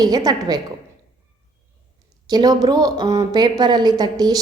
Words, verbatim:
ಹೀಗೆ ತಟ್ಟಬೇಕು. ಕೆಲವೊಬ್ಬರು ಪೇಪರಲ್ಲಿ ತಟ್ಟಿ